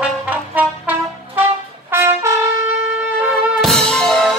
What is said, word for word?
(no speech)